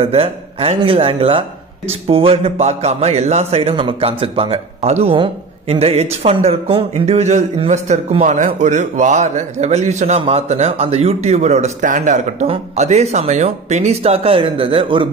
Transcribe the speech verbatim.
Angle ஆங்கிளா rich புவர்னு பார்க்காம எல்லா சைடும் நமக்கு காமிச்சிருப்பாங்க. அதுவும் இந்த ஹெட்ஜ் ஃபண்டருக்கும் இண்டிவிஜுவல் இன்வெஸ்டருக்குமான ஒரு வார ரெவல்யூஷனா மாத்தின அந்த யூடியூபரோட ஸ்டாண்டா இருக்கட்டும், அதே சமயம் பெனி ஸ்டாக்கா இருந்தது ஒரு